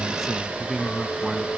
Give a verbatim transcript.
Sim, fica mais forte.